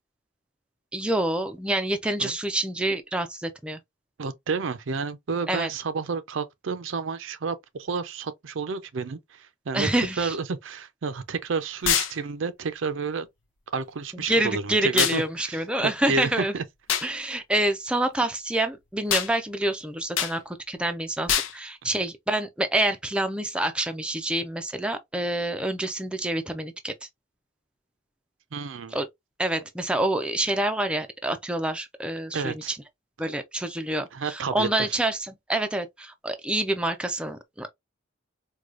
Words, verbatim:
Yo, yani yeterince Hı. su içince rahatsız etmiyor. Yok, değil mi? Yani, böyle, ben Evet. sabahları kalktığım zaman şarap o kadar susatmış oluyor ki beni. Yani, ve tekrar ya, tekrar su içtiğimde tekrar, böyle, alkol içmiş gibi Geri oluyorum. geri Tekrar geliyormuş gibi değil mi? geri Evet. Eee, sana tavsiyem, bilmiyorum belki biliyorsundur zaten alkol tüketen bir insansın. Şey, ben eğer planlıysa akşam içeceğim mesela, eee, öncesinde C vitamini tüket. Hımm. O evet, mesela o şeyler var ya, atıyorlar, eee, suyun Evet. içine, böyle çözülüyor. Ha, Ondan tabletler. içersin. Evet, evet. O iyi bir markasını